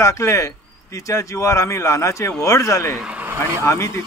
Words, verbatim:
टाकले तिच्या जीवावर आम्ही लहानाचे व्हड झाले आणि आम्ही